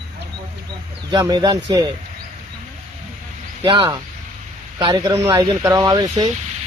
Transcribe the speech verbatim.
જ્યાં મેદાન છે ત્યાં કાર્યક્રમનું આયોજન કરવામાં આવેલ છે।